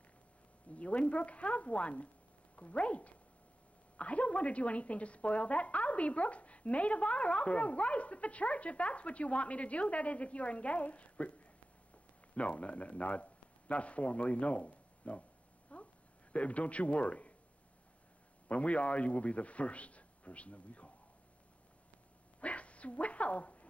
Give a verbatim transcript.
You and Brooke have one. Great. I don't want to do anything to spoil that. I'll be Brooke's maid of honor. I'll throw rice at the church if that's what you want me to do. That is, if you're engaged. Wait. No, not, not, not formally, no. No. Oh? Don't you worry. When we are, you will be the first person that we call. Well, swell.